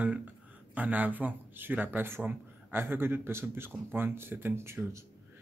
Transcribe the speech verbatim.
en avant sur la plateforme afin que d'autres personnes puissent comprendre certaines choses.